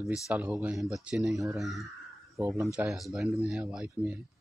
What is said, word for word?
बीस साल हो गए हैं, बच्चे नहीं हो रहे हैं। प्रॉब्लम चाहे हस्बैंड में है, वाइफ में है।